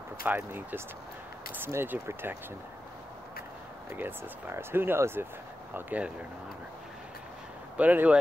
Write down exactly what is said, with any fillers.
provide me just a smidge of protection against this virus. Who knows if I'll get it or not. Or, but anyway.